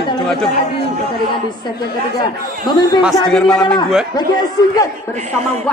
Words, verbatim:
Aduh, pertandingan di set yang ketiga. Memimpin saat ini adalah Bagas Singkat bersama